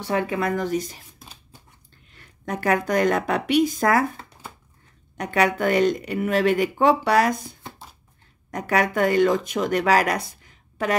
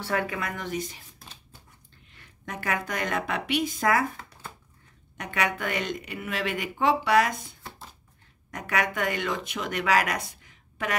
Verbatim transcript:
Vamos a ver qué más nos dice. La carta de la papisa, la carta del nueve de copas, la carta del ocho de varas. Para